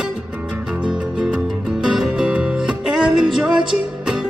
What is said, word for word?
and enjoy tea.